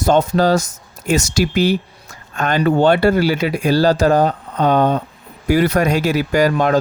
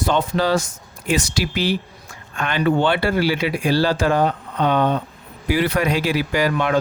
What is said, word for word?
ಸಾಫ್ಟ್ನರ್ಸ್, S T P and water related ಎಲ್ಲ ಥರ purifier ಹೇಗೆ ರಿಪೇರ್ ಮಾಡೋದು